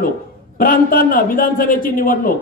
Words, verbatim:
प्रांतांना विधानसभेची निवडणूक